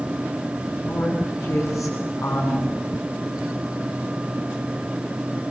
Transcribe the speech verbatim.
for His honor.